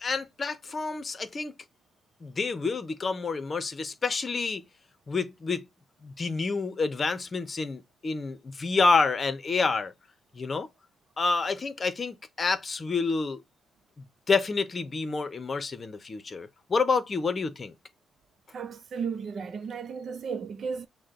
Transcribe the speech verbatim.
And platforms, I think they will become more immersive, especially with with the new advancements in in V R and A R. You know, uh, I think I think apps will definitely be more immersive in the future. What about you? What do you think? Absolutely right. Even I think the same because